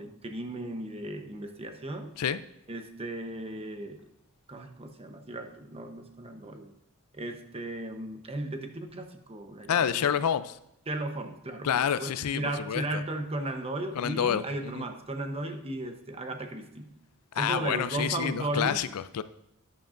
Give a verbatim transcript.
crimen y de investigación. Sí. Este... ¿Cómo se llama? No, no es Conan Doyle. Este... El detective clásico. Ah, de Sherlock Holmes. Sherlock Holmes, claro. Claro, pues, sí, sí, Sir, por supuesto. Sir Conan Doyle. Conan Doyle. Hay otro más. Conan Doyle y este, Agatha Christie. Ah, bueno, sí, sí, los clásicos. Cl-